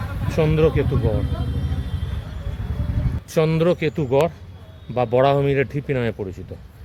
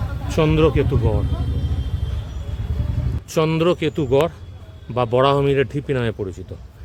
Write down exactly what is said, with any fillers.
চন্দ্রকেতুগড়। চন্দ্রকেতুগড় বা বরাহমিহিরের ঢিপি নামে পরিচিত।